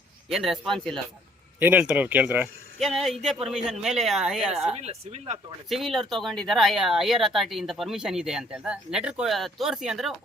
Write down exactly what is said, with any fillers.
ಏನು ರೆಸ್ಪಾನ್ಸ್ ಇಲ್ಲ ಸರ್. ಏನು ಹೇಳ್ತಾರೆ ಅವ್ರು ಕೇಳಿದ್ರೆ? ಏನು ಇದೇ ಪರ್ಮಿಷನ್ ಮೇಲೆ ಸಿವಿಲ್ ಅವ್ರು ತೊಗೊಂಡಿದ್ದಾರೆ, ಹೈಯರ್ ಅಥಾರಿಟಿಯಿಂದ ಪರ್ಮಿಷನ್ ಇದೆ ಅಂತ ಹೇಳ್ದ. ಲೆಟರ್ ತೋರಿಸಿ ಅಂದ್ರೆ